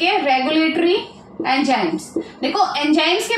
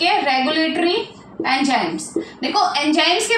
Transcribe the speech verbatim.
ये regulatory enzymes. देखो enzymes के